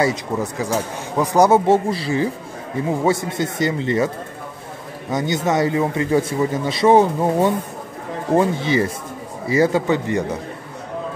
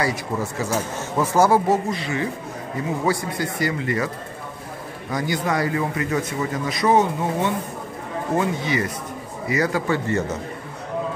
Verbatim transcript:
рассказать. Он, слава богу, жив. Ему восемьдесят семь лет. Не знаю, ли он придет сегодня на шоу, но он, он есть. И это победа.